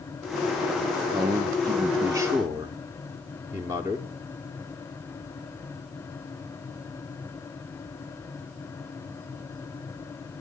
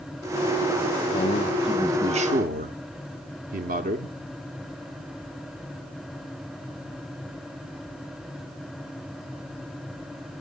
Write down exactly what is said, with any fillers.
"I'm pretty sure," he muttered.